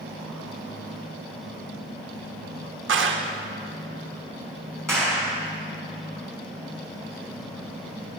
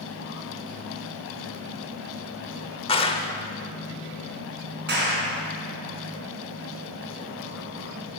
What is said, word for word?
(no speech)